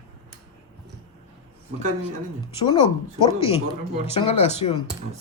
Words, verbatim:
Magkano yung ano niya? Sunog, forty. Isang alas yun.